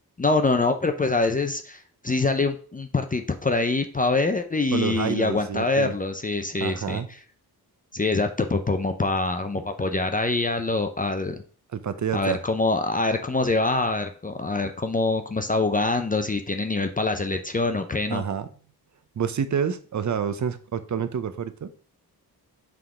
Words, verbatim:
No, no, no, pero pues a veces sí sale un, un partidito por ahí para ver Con los y, y highlights, ¿sí aguanta o qué? verlo, sí, sí, sí. Ajá, Sí, exacto, po- como para como pa apoyar ahí a lo, al, al a ver Patriota. cómo, a ver cómo se va, a ver, co- a ver cómo, cómo está jugando, si tiene nivel para la selección o qué, ¿no? Ajá. ¿Vos sí te ves? O sea, ¿vos tenés actualmente tu jugador favorito?